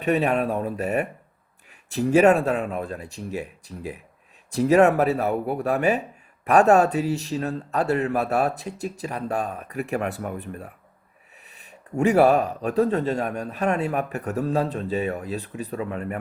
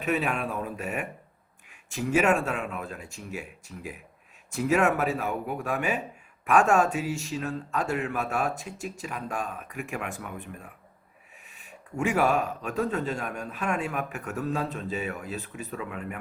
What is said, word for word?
표현이 하나 나오는데 징계라는 단어가 나오잖아요. 징계, 징계. 징계라는 말이 나오고 그 다음에 받아들이시는 아들마다 채찍질한다. 그렇게 말씀하고 있습니다. 우리가 어떤 존재냐면 하나님 앞에 거듭난 존재예요. 예수 그리스도로 말미암아